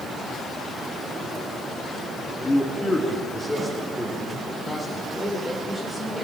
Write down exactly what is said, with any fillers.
You appear to possess the